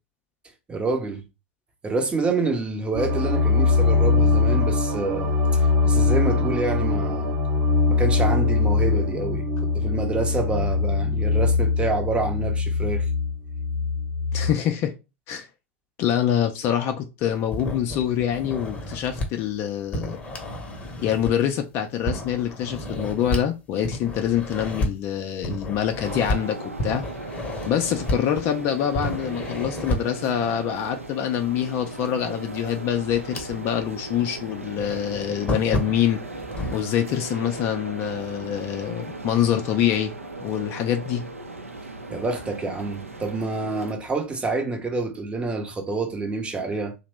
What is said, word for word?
يا راجل، الرسم ده من الهوايات اللي انا كان نفسي اجربها زمان، بس بس زي ما تقول يعني ما ما كانش عندي الموهبة دي قوي. كنت في المدرسة ب... ب... يعني الرسم بتاعي عبارة عن نبش فراخ. لا انا بصراحة كنت موهوب من صغري يعني، واكتشفت ال يعني المدرسة بتاعت الرسم هي اللي اكتشفت الموضوع ده وقالت لي انت لازم تنمي ال- الملكة دي عندك وبتاع. بس فقررت ابدا بقى بعد ما خلصت مدرسة، بقى قعدت بقى انميها واتفرج على فيديوهات بقى ازاي ترسم بقى الوشوش والبني ادمين، وازاي ترسم مثلا آه، منظر طبيعي والحاجات دي. يا بختك يا عم. طب ما ما تحاول تساعدنا كده وتقول لنا الخطوات اللي نمشي عليها.